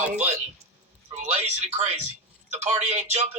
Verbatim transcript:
Button from lazy to crazy. The party ain't jumping.